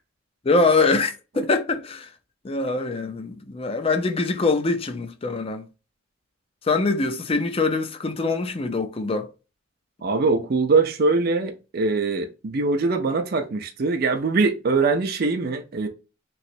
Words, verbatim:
Değil mi abi? Ya abi yani. Bence gıcık olduğu için muhtemelen. Sen ne diyorsun? Senin hiç öyle bir sıkıntın olmuş muydu okulda? Abi okulda şöyle e, bir hoca da bana takmıştı. Yani bu bir öğrenci şeyi mi?